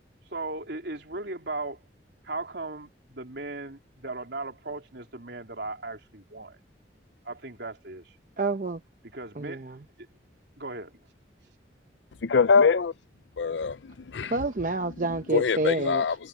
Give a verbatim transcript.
So it, it's really about how come the men that are not approaching is the men that I actually want. I think that's the issue Oh well, because men. yeah. It, go ahead. Because Oh men, well, But uh, closed mouths don't go get ahead, Vegas. I, fed. I was